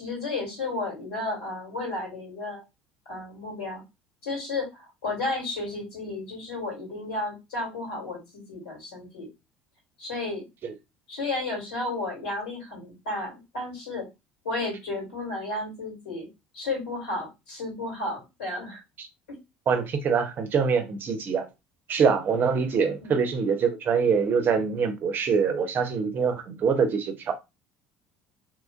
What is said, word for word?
其实这也是我一个呃未来的一个呃目标，就是我在学习之余，就是我一定要照顾好我自己的身体。所以虽然有时候我压力很大，但是我也绝不能让自己睡不好、吃不好这样。哇，你听起来很正面、很积极啊！是啊，我能理解，特别是你的这个专业又在念博士，我相信一定有很多的这些挑